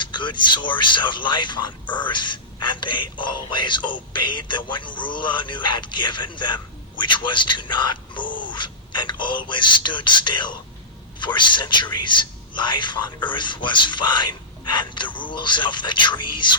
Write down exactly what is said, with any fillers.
good source of life on Earth, and they always obeyed the one rule Anu had given them, which was to not move, and always stood still. For centuries, life on Earth was fine, and the rules of the trees